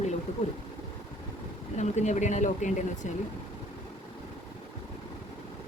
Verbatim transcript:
ഉള്ളിലോട്ട് പോരും. നമുക്ക് ഇനി എവിടെയാണ് ലോക്ക് ചെയ്യേണ്ടതെന്ന് വെച്ചാൽ